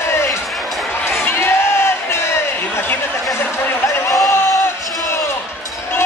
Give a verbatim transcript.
siete. Imagínate que es el pollo al aire.